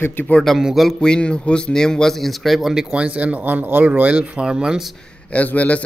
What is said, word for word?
fifty-four. The Mughal queen whose name was inscribed on the coins and on all royal firmans as well as